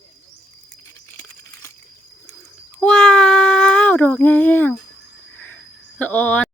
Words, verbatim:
ว้าวดอกแง่งสะออน